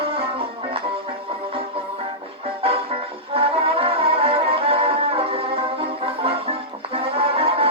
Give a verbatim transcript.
(no speech)